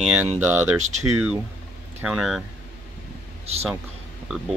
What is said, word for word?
and uh, there's two counter sunk or